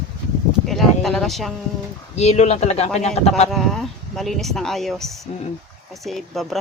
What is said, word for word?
Kailangan ay, talaga siyang yelo lang talaga ang kanyang katapat para malinis ng ayos. Mm-mm. Kasi babra